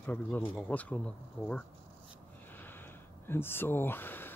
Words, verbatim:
Probably a little low. Let's go a little lower. And so